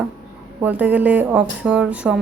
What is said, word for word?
বলতে গেলে অবসর সময়